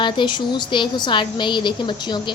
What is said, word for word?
थे शूज़ थे एक सौ साठ में, ये देखें बच्चियों के